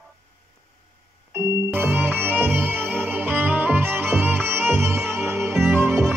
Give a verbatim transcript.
(no speech)